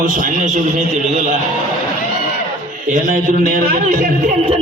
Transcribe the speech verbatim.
ಸಣ್ಣ ಸುಳ್ಳು ತಿಳಿದಿಲ್ಲ ಏನಾಯ್ತು ನೇರ